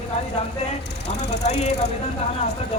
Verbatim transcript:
जानते हैं, हमें बताइए एक आवेदन का हमें आज तक